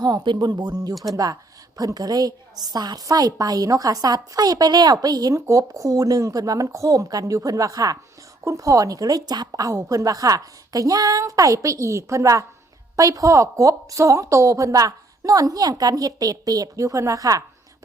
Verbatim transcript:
ห้องเป็นบุญๆอยู่เพิ่นว่าเพิ่นก็เลยสาดไฟไปเนาะค่ะสาดไฟไปแล้วไปเห็นกบคู่นึงเพิ่นว่ามันโค้มกันอยู่เพิ่นว่าค่ะคุณพ่อนี่ก็เลยจับเอาเพิ่นว่าค่ะก็ย่างไต่ไปอีกเพิ่นว่าไปพ่อกบสองโตวเพิ่นว่านอนเฮี้ยงกันเฮ็ดเตดเป็ดอยู่เพิ่นว่าค่ะ